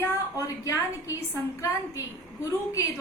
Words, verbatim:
और ज्ञान की संक्रांति गुरु के